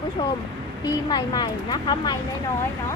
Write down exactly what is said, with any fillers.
ผู้ชมปีใหม่ๆนะคะใหม่น้อยๆเนาะ